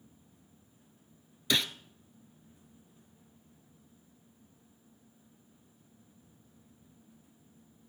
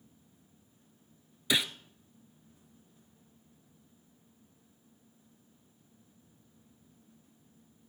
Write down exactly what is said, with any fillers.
(no speech)